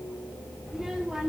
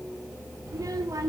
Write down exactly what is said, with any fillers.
One